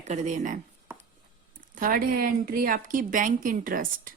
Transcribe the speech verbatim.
कर देना है। थर्ड है एंट्री आपकी बैंक इंटरेस्ट,